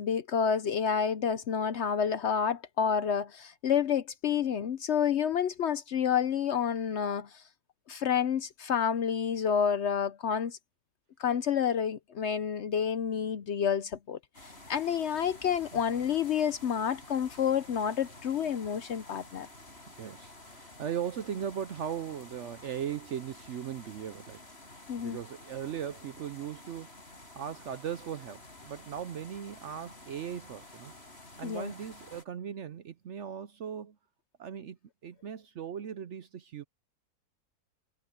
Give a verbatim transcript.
because A I does not have a heart or uh, lived experience. So humans must rely on uh, friends, families, or uh, cons- counseling when they need real support. And A I can only be a smart comfort, not a true emotion partner. Yes. And I also think about how the A I changes human behavior, right? Mhm. Because earlier people used to ask others for help, but now many ask A I first, you know. And while Yeah. this uh, convenient, it may also, I mean, it it may slowly reduce the human.